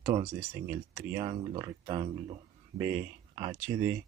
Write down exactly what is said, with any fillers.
Entonces, en el triángulo rectángulo B H D